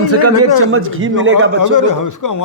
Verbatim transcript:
कम से कम एक चम्मच घी मिलेगा बच्चों को।